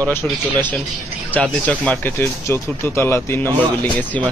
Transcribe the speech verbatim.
সরাসরি চলে আসেন চাঁদনী চক মার্কেটের চতুর্থ তলা তিন নম্বর বিল্ডিং এসি